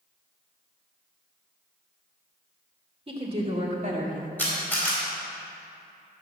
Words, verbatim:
He can do the work better, Haley.